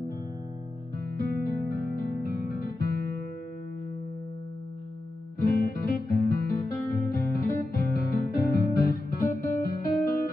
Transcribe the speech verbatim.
(no speech)